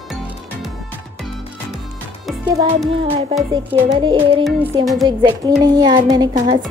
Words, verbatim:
इसके बाद में हमारे पास एक ये वाले इयररिंग्स, ये मुझे एग्जैक्टली नहीं याद मैंने कहाँ से